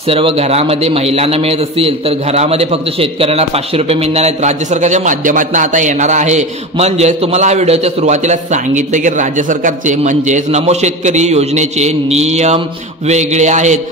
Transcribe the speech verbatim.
सर्व घरामध्ये महिलांना मिळत असतील तर घरामध्ये फक्त शेतकऱ्यांना पाचशे रुपये मिळणार आहेत राज्य सरकारच्या माध्यमातून आता येणार आहे। म्हणजेच तुम्हाला हा व्हिडिओच्या सुरुवातीला सांगितलं की राज्य सरकारचे म्हणजेच नमो शेतकरी योजनेचे नियम वेगळे आहेत।